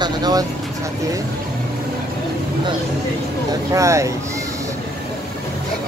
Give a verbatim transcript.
kawan sate dan fries.